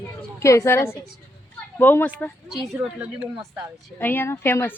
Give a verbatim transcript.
કે સરસ બહુ મસ્ત ચીઝ રોટલો બી બહુ મસ્ત આવે છે અહીંયાનો ફેમસ